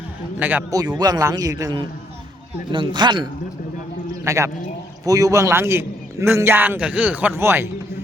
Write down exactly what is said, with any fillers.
นะครับผู้อยู่เบื้องหลังอีกหนึ่งหนึ่งพันนะครับผู้อยู่เบื้องหลังอีกหนึ่งอย่างก็คือคอนวอย